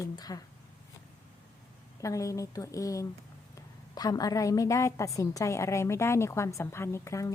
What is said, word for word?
เองค่ะลังเลในตัวเองทำอะไรไม่ได้ตัดสินใจอะไรไม่ได้ในความสัมพันธ์ในครั้งนี้